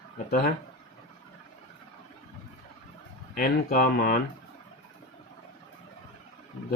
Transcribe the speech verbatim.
अतः n का मान